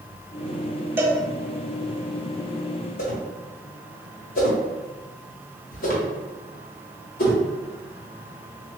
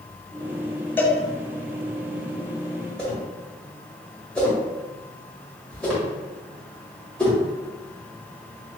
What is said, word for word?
(no speech)